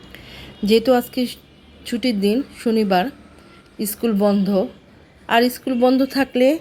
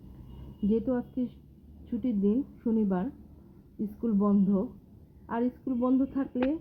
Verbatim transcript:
যেহেতু আজকে ছুটির দিন, শনিবার, স্কুল বন্ধ, আর স্কুল বন্ধ থাকলে